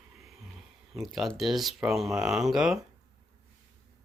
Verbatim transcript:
Got this from my uncle.